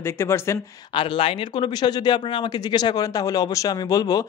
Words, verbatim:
দেখতে পাচ্ছেন। আর লাইনের কোনো বিষয় যদি আপনারা আমাকে জিজ্ঞাসা করেন তাহলে অবশ্যই আমি বলবো